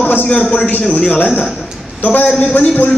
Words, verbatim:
पछि गएर पोलिटिशियन हुने होला नि त। तपाईहरुले पनि